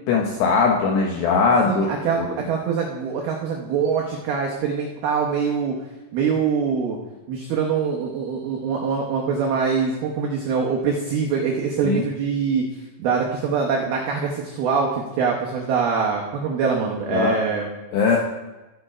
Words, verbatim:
pensado, planejado. Sim, aquela, aquela, coisa, aquela coisa gótica, experimental, meio, meio misturando um, um, uma, uma coisa mais, como, como eu disse, né, opressiva, esse elemento de, da, da questão da, da, da carga sexual, que, que a personagem da... Como é o nome dela, mano? É... é.